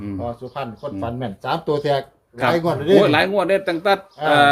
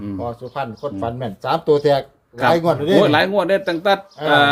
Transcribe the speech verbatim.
พอสุพรรณคนฝันแม่นสามตัวแตกหลายงวดเลยหลายงวดได้ตั้งแต่